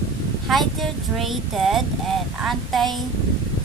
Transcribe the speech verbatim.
hydrated and anti